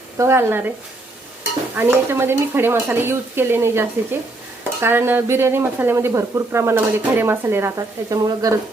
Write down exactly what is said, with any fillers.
तो घालणार आहे. आणि याच्यामध्ये मी खडे मसाले यूज केले नाही जास्तीचे, कारण बिर्याणी मसाल्यामध्ये भरपूर प्रमाणामध्ये खडे मसाले राहतात, त्याच्यामुळं गरज